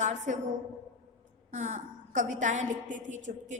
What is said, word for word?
प्यार से वो कविताएं लिखती थी, चुपके